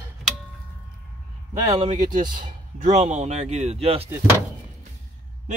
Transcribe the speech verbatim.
Now let me get this drum on there, get it adjusted.